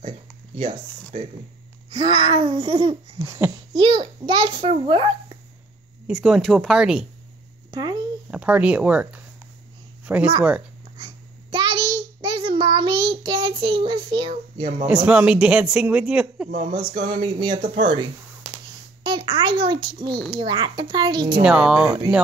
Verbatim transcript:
I, yes, baby. You, that's for work? He's going to a party. Party? A party at work. For his Ma work. Daddy, there's a mommy dancing with you? Yeah, Mama. Is mommy dancing with you? Mama's going to meet me at the party. And I'm going to meet you at the party too. No, no.